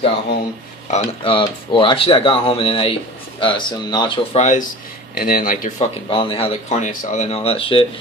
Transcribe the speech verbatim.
Got home, uh, uh, or actually I got home and then I ate uh, some nacho fries, and then like they're fucking bomb. They have like carne asada and all that shit.